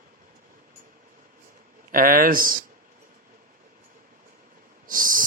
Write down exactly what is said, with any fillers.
as